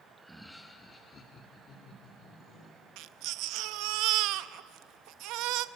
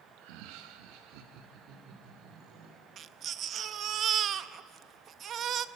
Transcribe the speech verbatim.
(no speech)